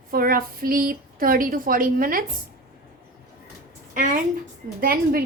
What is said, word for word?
for roughly thirty to forty minutes, and then we'll